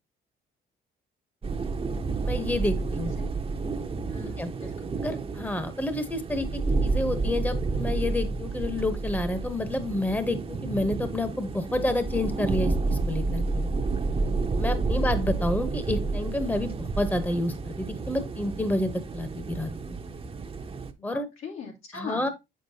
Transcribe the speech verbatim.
मैं ये देखती हूँ। ठीक है? बिल्कुल। अगर हाँ, मतलब जैसे इस तरीके की चीज़ें होती हैं जब मैं ये देखती हूँ कि जो लोग चला रहे हैं तो मतलब मैं देखती हूँ कि मैंने तो अपने आप को बहुत ज़्यादा चेंज कर लिया इस चीज़ को लेकर के। मैं अपनी बात बताऊँ कि एक टाइम पे मैं भी बहुत ज़्यादा यूज़ करती थी कि मैं तीन तीन बजे तक चलाती थी रात में और ओके, अच्छा। हाँ,